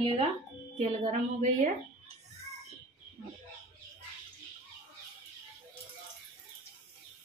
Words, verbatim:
तेल गरम हो गई है।